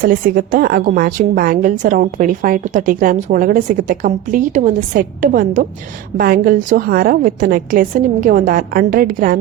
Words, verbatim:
ಅಲ್ಲಿ ಸಿಗುತ್ತೆ. ಹಾಗೂ matching bangles around twenty five to thirty grams ಒಳಗಡೆ ಸಿಗುತ್ತೆ. ಕಂಪ್ಲೀಟ್ ಒಂದು ಸೆಟ್ ಬಂದು ಬ್ಯಾಂಗಲ್ಸು ಹಾರ ವಿತ್ ನೆಕ್ಲೆಸ್ ನಿಮಗೆ ಒಂದು ಹಂಡ್ರೆಡ್ ಗ್ರಾಮ್